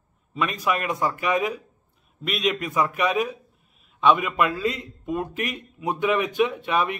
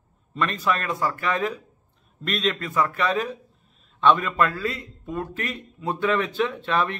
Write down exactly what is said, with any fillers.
മണിക് സാഗയുടെ സർക്കാർ, B J P സർക്കാർ അവർ പള്ളി പൂട്ടി മുദ്ര വെച്ച് ചാവി